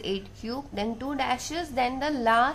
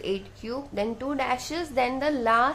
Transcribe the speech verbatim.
eight cube, then two dashes, then the last